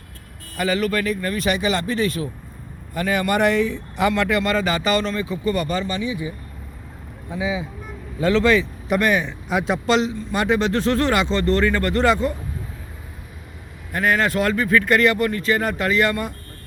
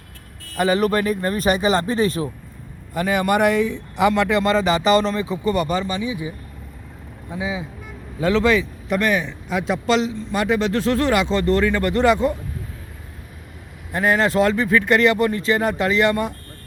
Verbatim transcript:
આ લલ્લુભાઈને એક નવી સાયકલ આપી દઈશું અને અમારા આ માટે અમારા દાતાઓનો અમે ખૂબ ખૂબ આભાર માનીએ છીએ. અને લલ્લુભાઈ, તમે આ ચપ્પલ માટે બધું શું શું રાખો? દોરીને બધું રાખો અને એના સોલ બી ફિટ કરી આપો નીચેના તળિયામાં.